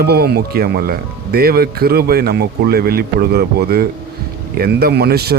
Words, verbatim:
அனுபவம் முக்கியமல்ல. தேவ கிருபை நமக்குள்ளே வெளிப்படுகிற போது எந்த மனுஷன்